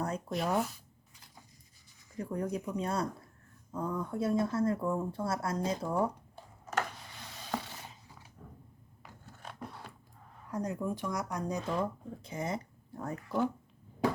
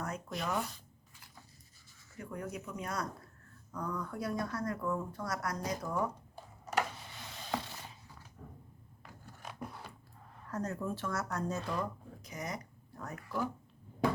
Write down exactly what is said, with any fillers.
나와 있고요. 그리고 여기 보면 어, 허경영 하늘궁 종합 안내도 하늘궁 종합 안내도 이렇게 나와 있고